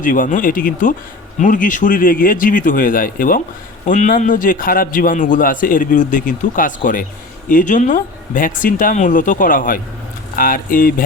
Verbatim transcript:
জীবাণু এটি কিন্তু মুরগির শরীরে গিয়ে জীবিত হয়ে যায় এবং অন্যান্য যে খারাপ জীবাণুগুলো আছে এর বিরুদ্ধে কিন্তু কাজ করে। এই জন্য ভ্যাকসিনটা মূলত করা হয়। আর এই